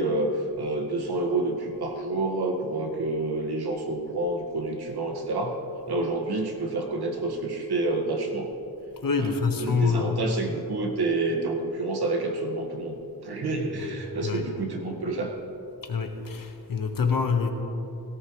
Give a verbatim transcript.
heu heu, deux cents euros de pub par jour, heu, pour, heu, que les gens soient au courant du produit que tu vends et cetera. Là, aujourd'hui, tu peux faire connaître ce que tu fais, heu, gratuitement. Oui, de Heu, le façon, désavantage, c'est que du coup, tu es tu es en concurrence avec absolument tout le monde. Parce que oui, du coup, tout le monde peut le faire. oui, et notamment les